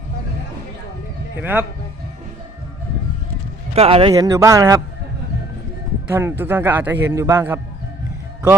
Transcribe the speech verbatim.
เห็นไหมครับก็อาจจะเห็นอยู่บ้างนะครับท่านทุกท่านก็อาจจะเห็นอยู่บ้างครับก็